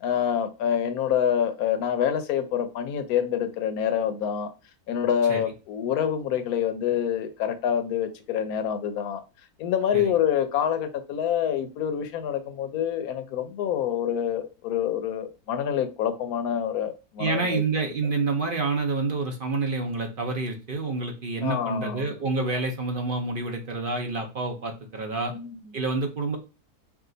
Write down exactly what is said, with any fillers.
அ அ என்னோட அ நான் வேலை செய்ய போற பணிய தேர்ந்தெடுக்கிற நேரம் தான். என்னோட சரி, உறவு முறைகளை வந்து கரெக்ட்டா வந்து வச்சுக்கிற நேரம் அதுதான். இந்த மாரி சரி. ஒரு காலகட்டத்தில இப்படி ஒரு விஷயம் நடக்கும்போது, எனக்கு ரொம்ப ஒரு ஒரு ஒரு மனநிலை குழப்பமான ஒரு ஏன்னா, மனநிலை இந்த இந்த இந்த மாரி ஆனது வந்து ஒரு சமநிலை உங்கள தவறிருச்சு. உங்களுக்கு என்ன பண்றது? ஆ. உங்க வேலை சம்மந்தமா முடிவெடுக்கிறதா? இல்ல அப்பாவ பார்த்துக்கிறதா? ம். இல்ல வந்து குடும்ப